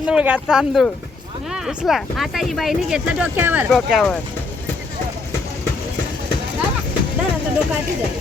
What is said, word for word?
तांदूळ घ्या तांदूळ उचला. आता ही बाईने घेतलं डोक्यावर डोक्यावर